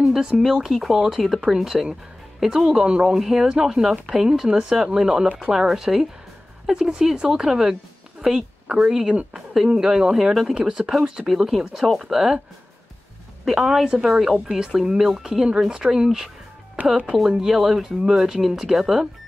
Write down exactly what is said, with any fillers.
this milky quality of the printing. It's all gone wrong here. There's not enough paint, and there's certainly not enough clarity. As you can see, it's all kind of a fake gradient thing going on here. I don't think it was supposed to be, looking at the top there. The eyes are very obviously milky and are in strange purple and yellow merging in together.